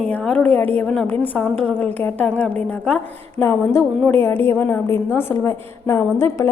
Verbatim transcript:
யாருடைய அடியவன் அப்படின்னு சான்றோர்கள் கேட்டாங்க அப்படின்னாக்கா நான் வந்து உன்னுடைய அடியவன் அப்படின்னு தான் சொல்லுவேன். நான் வந்து பிள்ளை